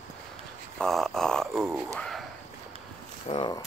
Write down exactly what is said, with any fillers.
Uh, uh, ooh. Oh.